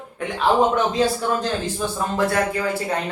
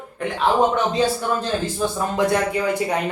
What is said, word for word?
એટલે આવું આપણે અભ્યાસ કરવાનો છે. વિશ્વ શ્રમ બજાર કહેવાય છે કે